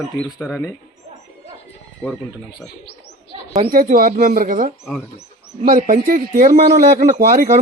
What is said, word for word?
తీరుస్తారని కోరుకుంటున్నాం sir. Panchayat ward member కదా? అవునండి. మరి పంచాయతీ తీర్మానం లేకుండా క్వారీ